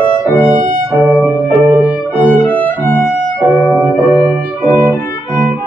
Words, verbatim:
(no speech)